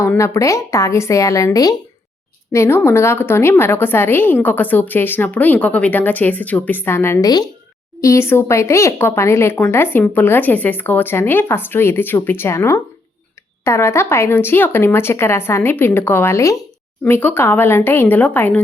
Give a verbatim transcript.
ఉన్నప్పుడే తాగేసేయాలండి. నేను మునగాకుతోని మరొకసారి ఇంకొక సూప్ చేసినప్పుడు ఇంకొక విధంగా చేసి చూపిస్తానండి. ఈ సూప్ అయితే ఎక్కువ పని లేకుండా సింపుల్గా చేసేసుకోవచ్చని ఫస్ట్ ఇది చూపించాను. తర్వాత పైనుంచి ఒక నిమ్మ చెక్క రసాన్ని పిండుకోవాలి. మీకు కావాలంటే ఇందులో పైనుంచి